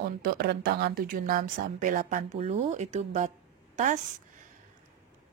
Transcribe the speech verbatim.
untuk rentangan tujuh puluh enam sampai delapan puluh itu batas